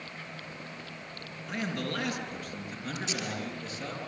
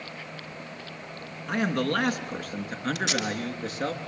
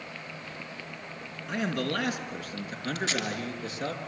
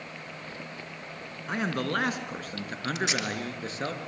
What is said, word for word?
I am the last person to undervalue the self